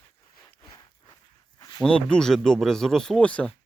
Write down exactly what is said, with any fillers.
Воно дуже добре зрослося.